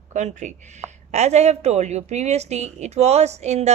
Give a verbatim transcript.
country. As I have told you previously, it was in the